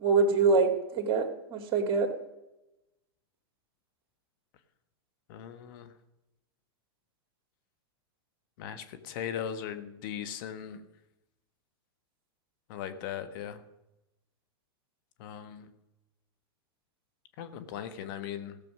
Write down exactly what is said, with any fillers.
What would you like to get? What should I get? Uh, mashed potatoes are decent. I like that, yeah. Um, kind of blanking. I mean,